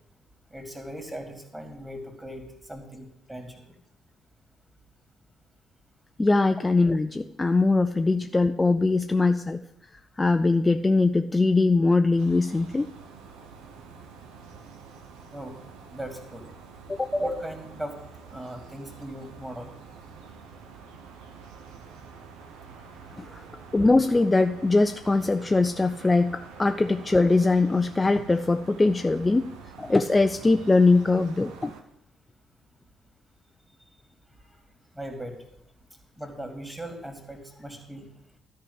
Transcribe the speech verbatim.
It's a very satisfying way to create something tangible. Yeah, I can imagine. I'm more of a digital hobbyist myself. I've been getting into three D modeling recently. Oh, that's cool. What kind of uh, things do you model? Mostly that just conceptual stuff like architectural design or character for potential game. It's a steep learning curve though. I bet. But the visual aspects must be